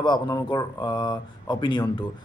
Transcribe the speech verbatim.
আপোনালোকৰ অপিনিয়নটো